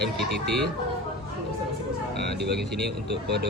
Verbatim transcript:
M K T T. Nah, di bagian sini untuk kode